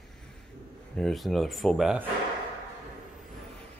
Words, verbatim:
Here's another full bath.